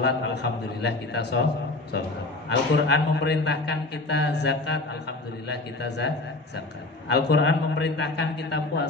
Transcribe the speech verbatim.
Alhamdulillah kita sholat. Al-Quran memerintahkan kita zakat, alhamdulillah kita zakat. Al-Quran memerintahkan kita puasa.